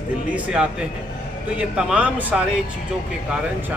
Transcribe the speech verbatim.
दिल्ली से आते हैं। तो ये तमाम सारे चीज़ों के कारण